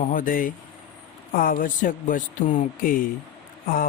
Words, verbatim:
महोदय, आवश्यक वस्तुओं के